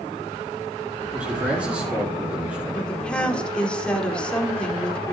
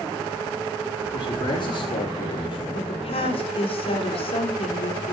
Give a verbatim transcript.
So Francis felt privileged. The past is said of something